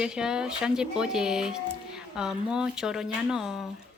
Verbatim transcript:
산지 보지 뭐 저러냐노